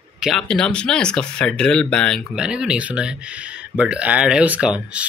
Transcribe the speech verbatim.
क्या आपने नाम सुना है इसका? फेडरल बैंक, मैंने तो नहीं सुना है, बट ऐड है उसका।